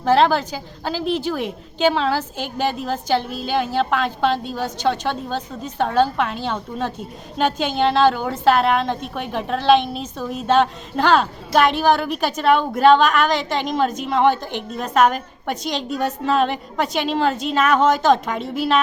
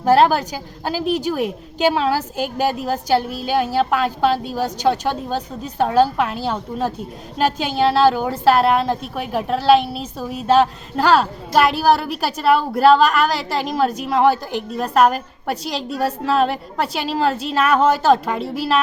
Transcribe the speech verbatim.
બરાબર છે. અને બીજું એ કે માણસ એક બે દિવસ ચલવી લે, અહીંયા પાંચ પાંચ દિવસ છ છ દિવસ સુધી સળંગ પાણી આવતું નથી. નથી અહીંયાના રોડ સારા, નથી કોઈ ગટર લાઇનની સુવિધા. હા, ગાડીવાળો બી કચરા ઉઘરાવવા આવે તો એની મરજીમાં હોય તો એક દિવસ આવે, પછી એક દિવસ ના આવે, પછી એની મરજી ના હોય તો અઠવાડિયું બી ના